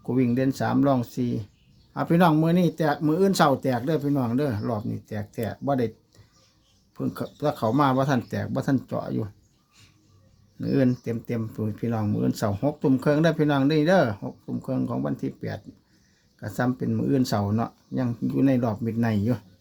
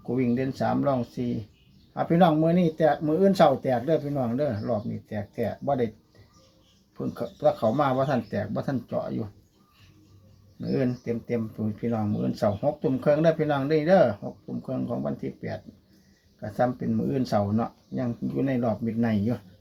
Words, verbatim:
กูวิ่งเด่นสามร่องสี่เอาพี่น้องมือนี่แตกมืออื่นเสาแตกเด้อพี่น้องเด้อรอบนี้แตกแตกบ่ได้เพิ่งถ้าเขามาว่าท่านแตกว่าท่านเจาะอยู่มืออื่นเต็มเต็มพี่น้องมืออื่นเสาหกตุ่มเครื่องได้พี่น้องได้เด้อหกตุ่มเครื่องของวันที่แปดกระซ้ำเป็นมืออื่นเสาเนาะยังอยู่ในรอบมิดในอยู่